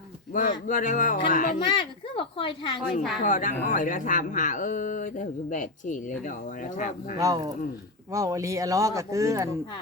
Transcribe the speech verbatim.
บ่บ่ได้ว่าคันบ่มากก็คือบ่คอยทางสิค่ะพอดังอ้อยแล้วถามหาเออแต่แบบฉีดเลยดอกแล้วถามเว้าเว้าอลีอะล้อก็คืออัน